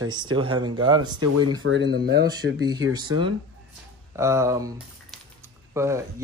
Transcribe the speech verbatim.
I still haven't got it. Still waiting for it in the mail. Should be here soon. Um, but